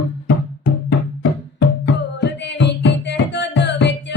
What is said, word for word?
ਘੋਲ ਦੇਣੀ ਕਿਤੇ ਦੁੱਧ ਵਿੱਚ